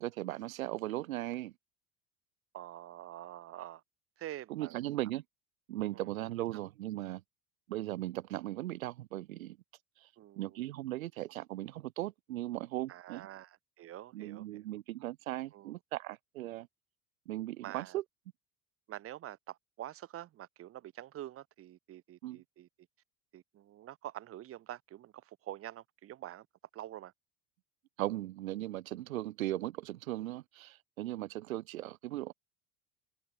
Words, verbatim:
cơ thể bạn nó sẽ overload ngay. Ờ, ờ. Thế Cũng như cá bạn nhân mình á, mình tập một ừm. thời gian lâu rồi, nhưng mà bây giờ mình tập nặng mình vẫn bị đau, bởi vì nhiều Ừm. khi hôm đấy cái thể trạng của mình nó không được tốt như mọi hôm, đấy. À, hiểu, hiểu, Mình hiểu. mình tính toán sai, Ừm. mất tạ, thế là mình bị quá Mà sức. mà nếu mà tập quá sức á, mà, kiểu, nó bị chấn thương á, thì thì thì Ừm. thì thì thì thì, ừm, nó có ảnh hưởng gì hông ta? Kiểu, mình có phục hồi nhanh hông? Kiểu, giống bạn á, bạn tập lâu rồi mà. Không, nếu như mà chấn thương tùy vào mức độ chấn thương nữa. Nếu như mà chấn thương chỉ ở cái mức độ